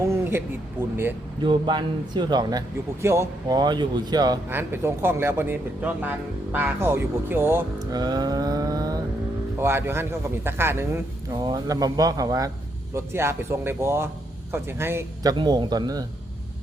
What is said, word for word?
ต้องเฮ็ดอิฐปูนเนี่ยอยู่บ้านซิ่วทองนะอยู่ภูเขียวอ๋ออยู่ภูเขียวอันไปตรงคลองแล้ววันนี้เป็นจอดลานปลาเข้าอยู่ภูเขียวเออเพราะว่าอยู่ฮั่นเขาก็มีตะค่านึงอ๋อแล้วมาบอกเขาว่ารถที่อาไปส่งได้บ่เขาจะให้จักโมงตอนนั้น